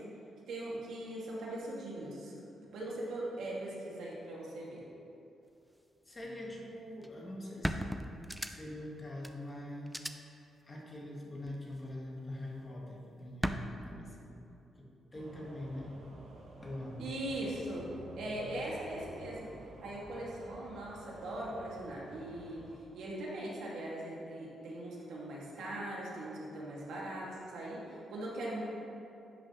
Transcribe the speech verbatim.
que tem o que são cabeçudinhos. Depois você é, pesquisa aí pra você ver. Seria tipo, eu não sei se seria o caso, mas aqueles bonequinhos, por exemplo, do Harry Potter, que tem, tem também, né? Isso, é esse, esse mesmo. Aí eu coleciono, nossa, adoro colecionar. E, e ele também, sabe? Ele, tem uns que estão mais caros, tem uns que estão mais baratos. Aí, quando eu quero